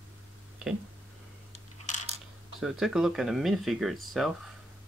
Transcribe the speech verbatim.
Okay, so take a look at the minifigure itself.